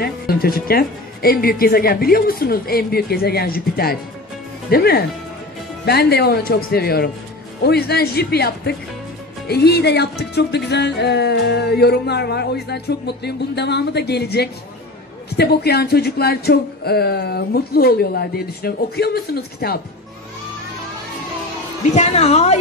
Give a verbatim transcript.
Çocukken en büyük gezegen biliyor musunuz? En büyük gezegen Jüpiter. Değil mi? Ben de onu çok seviyorum. O yüzden Jüpi yaptık. E, iyi de yaptık. Çok da güzel e, yorumlar var. O yüzden çok mutluyum. Bunun devamı da gelecek. Kitap okuyan çocuklar çok e, mutlu oluyorlar diye düşünüyorum. Okuyor musunuz kitap? Bir tane hayır.